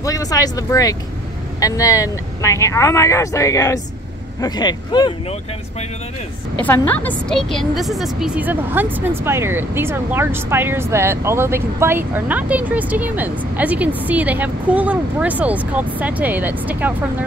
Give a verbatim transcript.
Look at the size of the brick. And then my hand, oh my gosh, there he goes. Okay. I don't even know what kind of spider that is. If I'm not mistaken, this is a species of huntsman spider. These are large spiders that, although they can bite, are not dangerous to humans. As you can see, they have cool little bristles called setae that stick out from their